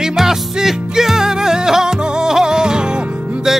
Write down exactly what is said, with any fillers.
y más si quieres o no, de